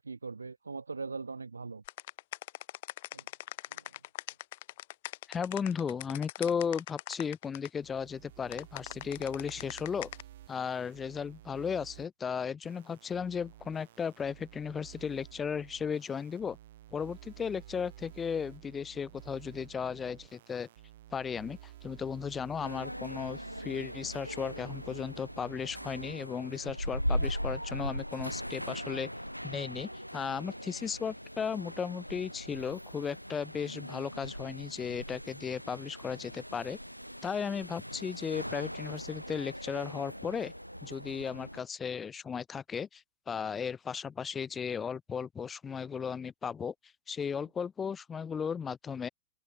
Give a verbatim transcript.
কি করবে? তোমার তো রেজাল্ট অনেক ভালো। হ্যাঁ বন্ধু, আমি তো ভাবছি কোন দিকে যাওয়া যেতে পারে। ভার্সিটি কেবলই শেষ হলো, আর রেজাল্ট ভালোই আছে। তা এর জন্য ভাবছিলাম যে কোনো একটা প্রাইভেট ইউনিভার্সিটির লেকচারার হিসেবে জয়েন দিব। পরবর্তীতে লেকচারার থেকে বিদেশে কোথাও যদি যাওয়া যায় যেতে পারি আমি। তুমি তো বন্ধু জানো আমার কোনো ফ্রি রিসার্চ ওয়ার্ক এখন পর্যন্ত পাবলিশ হয়নি, এবং রিসার্চ ওয়ার্ক পাবলিশ করার জন্য আমি কোনো স্টেপ আসলে নেইনি। আহ, আমার থিসিস ওয়ার্কটা মোটামুটি ছিল, খুব একটা বেশ ভালো কাজ হয়নি যে এটাকে দিয়ে পাবলিশ করা যেতে পারে। তাই আমি ভাবছি যে প্রাইভেট ইউনিভার্সিটিতে লেকচারার হওয়ার পরে যদি আমার কাছে সময় থাকে, বা এর পাশাপাশি যে অল্প অল্প সময়গুলো আমি পাবো, সেই অল্প অল্প সময়গুলোর মাধ্যমে